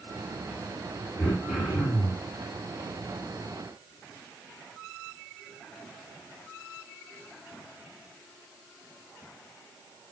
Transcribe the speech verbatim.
(no speech)